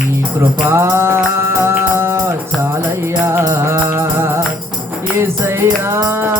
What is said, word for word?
నీ కృపా చాలయ్యా యేసయ్యా.